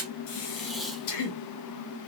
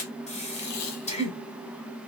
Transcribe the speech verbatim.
(no speech)